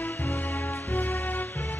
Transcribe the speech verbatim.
(no speech)